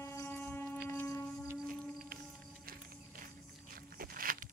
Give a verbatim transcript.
(no speech)